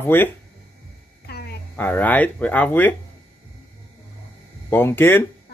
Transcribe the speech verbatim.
we? Correct. Alright, we have we? Pumpkin?